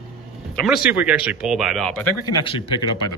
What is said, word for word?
I'm gonna see if we can actually pull that up. I think we can actually pick it up by the